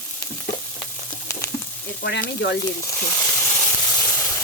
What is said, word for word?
এরপরে আমি জল দিয়ে দিচ্ছি।